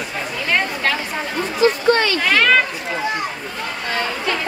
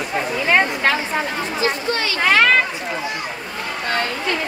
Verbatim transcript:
Ini daun salam.